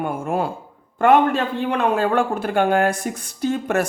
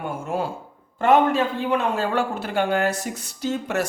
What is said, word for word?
வரும். Probability of even அவங்க எவ்வளோ கொடுத்துருக்காங்க, சிக்ஸ்டி ப்ளஸ்